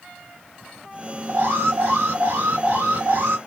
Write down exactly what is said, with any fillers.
(no speech)